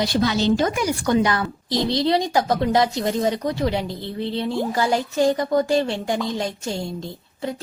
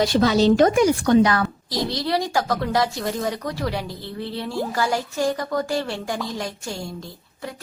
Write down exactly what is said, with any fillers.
శుభాలేంటో తెలుసుకుందాం. ఈ వీడియోని తప్పకుండా చివరి వరకు చూడండి. ఈ వీడియోని ఇంకా లైక్ చేయకపోతే వెంటనే లైక్ చేయండి. ప్రతి